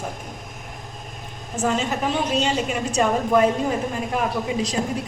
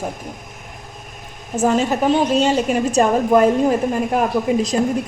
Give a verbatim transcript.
अजानें ख़त्म हो गई हैं, लेकिन अभी चावल बॉयल नहीं हुए, तो मैंने कहा आपको कंडीशन भी